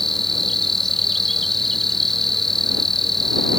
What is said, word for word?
(no speech)